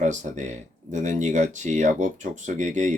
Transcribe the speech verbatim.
가라사대 너는 이같이 야곱 족속에게